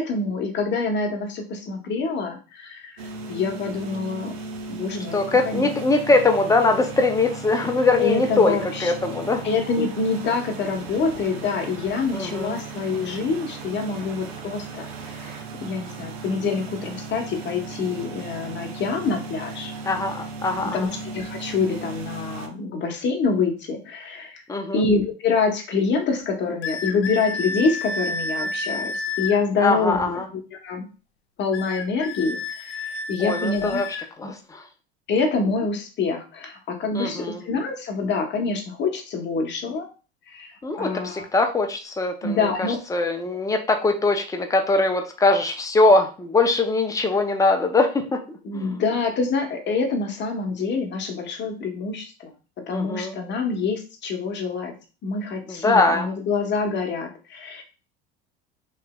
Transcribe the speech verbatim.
Поэтому, и когда я на это на всё посмотрела, я подумала: "Боже мой, Что к эт какая не к не к этому, да, надо стремиться, ну, вернее, не Это только к вообще, этому, да? это не не так это работает, да". И я начала Мгм. свою жизнь, что я могу вот просто, я не знаю, в понедельник утром встать и пойти, э, на океан, на пляж, Ага, ага, потому ага. что я хочу, или там на к бассейну выйти, Мгм. и выбирать клиентов, с которыми я и выбирать людей, с которыми я общаюсь. И я Ага, здоровая, ага. и я полна энергии. И я Ой, ну это поняла, вообще что классно. это мой успех. А как бы что Мгм. финансово, да, конечно, хочется большего. Ну, это А, всегда хочется. Это, мне да, ну кажется, нет такой точки, на которой вот скажешь: "Всё, больше мне ничего не надо", да? Да, ты зна э это на самом деле наше большое преимущество, потому Мгм. что нам есть чего желать. Мы хотим, у Да. нас глаза горят.